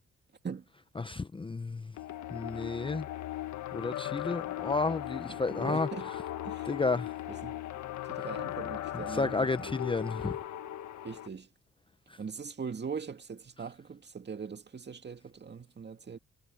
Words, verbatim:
Ach, mm, nee. Oder Chile? Oh, wie, ich weiß. Ah, Digga. Das sind die drei Antwortmöglichkeiten. Sag Argentinien. Richtig. Und es ist wohl so, ich habe das jetzt nicht nachgeguckt, das hat der, der das Quiz erstellt hat, von erzählt.